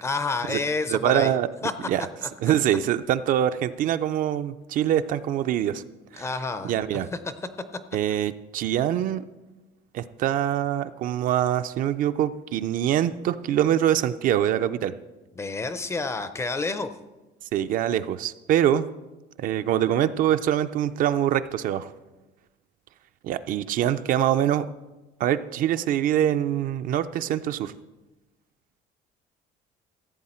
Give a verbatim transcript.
Ajá, Se- eso por ahí. Separa, ya, sí, se- tanto Argentina como Chile están como divididos. Ya, Ajá. mira, eh, Chillán está como a, si no me equivoco, quinientos kilómetros de Santiago, de la capital. Bercia, queda lejos. Sí, queda lejos, pero eh, como te comento, es solamente un tramo recto hacia abajo. Ya, y Chillán queda más o menos, a ver, Chile se divide en norte, centro, sur.